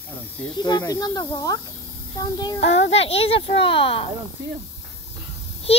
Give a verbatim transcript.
I don't see it. He's walking on the rock down there. Oh, that is a frog. I don't see him. He